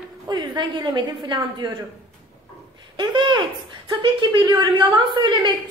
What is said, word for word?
O yüzden gelemedim falan diyorum. Evet, tabii ki biliyorum, yalan söylemek